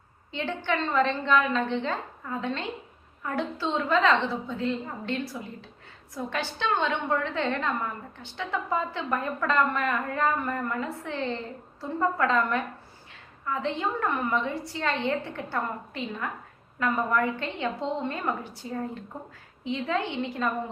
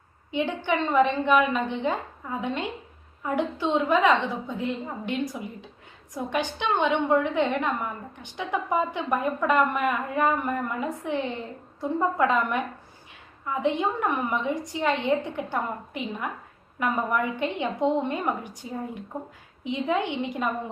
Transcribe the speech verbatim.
இடுக்கண் வருங்கால் நகுக அதனை அடுத்தூர்வது அகுதப்பதில் அப்படின்னு சொல்லிட்டு. ஸோ கஷ்டம் வரும் பொழுது நம்ம அந்த கஷ்டத்தை பார்த்து பயப்படாமல் அழாமல் மனசு துன்பப்படாமல் அதையும் நம்ம மகிழ்ச்சியாக ஏற்றுக்கிட்டோம் அப்படின்னா நம்ம வாழ்க்கை எப்போவுமே மகிழ்ச்சியாக இருக்கும். இதை இன்றைக்கி நான்